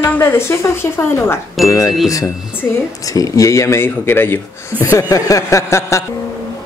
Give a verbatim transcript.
El nombre de jefe o jefa del hogar. Tuve una discusión. ¿Sí? Sí, y ella me dijo que era yo.